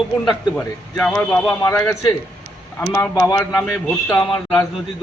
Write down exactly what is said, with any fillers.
গোপন রাখতে পারে যে আমার বাবা মারা গেছে, আমার বাবার নামে ভোটটা আমার রাজনৈতিক